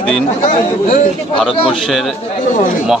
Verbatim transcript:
দিন ভারতবর্ষের